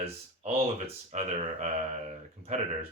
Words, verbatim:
as all of its other uh, competitors